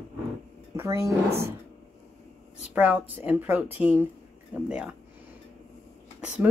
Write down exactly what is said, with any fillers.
greens, sprouts, and protein. Yeah. Smooth